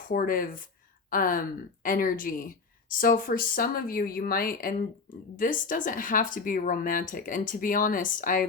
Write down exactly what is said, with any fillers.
supportive um, energy. So for some of you, you might, and this doesn't have to be romantic. And to be honest, I